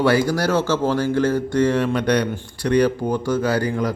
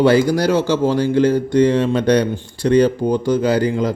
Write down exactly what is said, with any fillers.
വൈകുന്നേരമൊക്കെ പോകുന്നതെങ്കിൽ മറ്റേ ചെറിയ പോത്ത് കാര്യങ്ങൾ